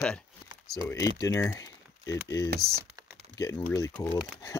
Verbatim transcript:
So ate dinner. It is getting really cold.